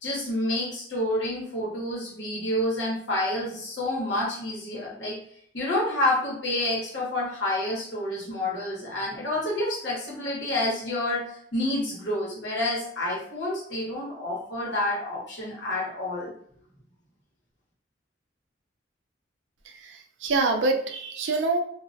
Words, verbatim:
just makes storing photos, videos, and files so much easier. Like, you don't have to pay extra for higher storage models, and it also gives flexibility as your needs grows. Whereas iPhones, they don't offer that option at all. Yeah, but you know,